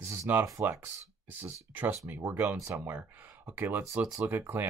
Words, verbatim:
This is not a flex. This is, trust me, we're going somewhere. Okay, let's let's look at clam.